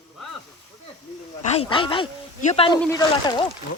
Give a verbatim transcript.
Bay, bay, bay. Yo pa ni miniro lata oh.